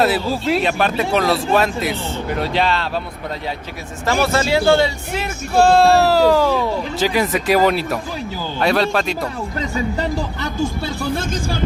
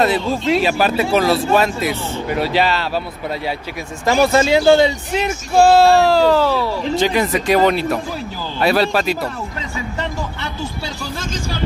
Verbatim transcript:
de Goofy y aparte con los guantes, pero ya vamos para allá, chéquense, estamos saliendo del circo, chéquense qué bonito, ahí va el patito.